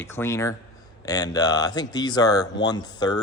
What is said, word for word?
cleaner. And uh, I think these are one third